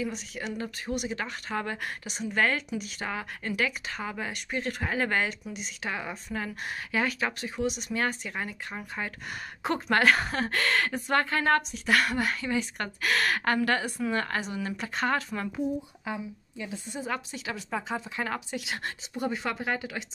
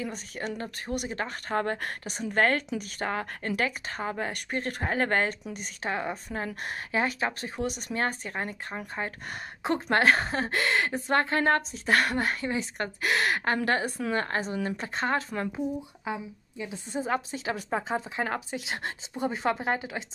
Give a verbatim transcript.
was ich in der Psychose gedacht habe, das sind Welten, die ich da entdeckt habe, spirituelle Welten, die sich da eröffnen. Ja, ich glaube, Psychose ist mehr als die reine Krankheit. Guckt mal, es war keine Absicht da, aber ich weiß gerade, ähm, da ist ein, also ein Plakat von meinem Buch. Ähm, ja, das ist jetzt Absicht, aber das Plakat war keine Absicht. Das Buch habe ich vorbereitet, euch zu